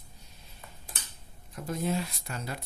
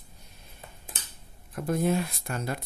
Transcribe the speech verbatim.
Kabelnya standar